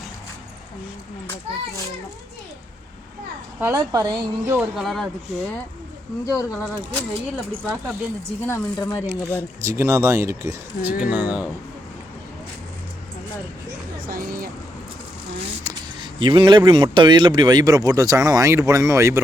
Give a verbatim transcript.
Colour பாரு, இங்கே ஒரு கலராக இருக்குது, இங்கே ஒரு கலராக இருக்குது. வெயில் அப்படி பார்க்க அப்படியே இந்த ஜிகினா மின்ற மாதிரி எங்கே பாரு, ஜிகினா தான் இருக்குது. ஜிகினா நல்லா இருக்குது சைனியாக. இவங்களே இப்படி மொட்டை வெயில் இப்படி வைபரை போட்டு வச்சாங்கன்னா வாங்கிட்டு போனதுமே வைபர்